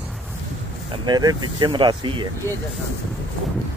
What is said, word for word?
मेरे पीछे मरासी है।